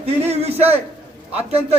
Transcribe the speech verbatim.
तिन्ही विषय अत्यंत